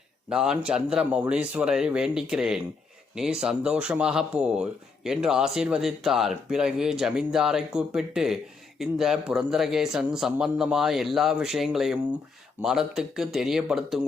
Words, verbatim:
நான் சந்திர மௌலீஸ்வரரை வேண்டிக்கிறேன், நீ சந்தோஷமாக போ என்று ஆசீர்வதித்தார். பிறகு ஜமீன்தாரை கூப்பிட்டு இந்த புரந்தரகேசன் சம்பந்தമായ எல்லா விஷயங்களையும் மடத்துக்கு தெரியப்படுத்துங்க